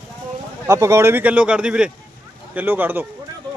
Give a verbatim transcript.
ਆ ਪਕੌੜੇ ਵੀ ਕਿਲੋ ਕੱਢ ਦੀ ਵੀਰੇ, ਕਿਲੋ ਕੱਢ ਦੋ।